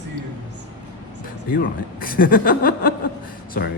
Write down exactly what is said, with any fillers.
Are you alright? Sorry.